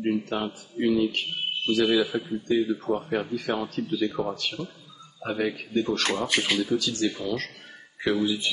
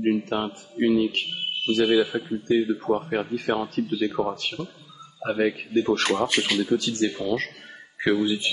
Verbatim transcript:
d'une teinte unique. Vous avez la faculté de pouvoir faire différents types de décorations avec des pochoirs. Ce sont des petites éponges que vous utilisez